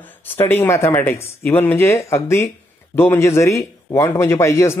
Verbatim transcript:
Studying mathematics. Even म्हणजे अगदी दो म्हणजे जरी, वॉन्ट म्हणजे पाहिजे असणं,